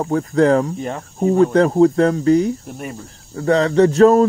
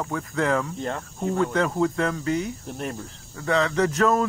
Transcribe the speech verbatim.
with them. Yeah. Who would them? Who would them be? The neighbors. The the Jones.